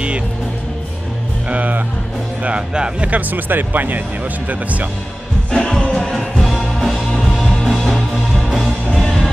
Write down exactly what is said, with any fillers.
И, э, да, да, мне кажется, мы стали понятнее. В общем-то, это все.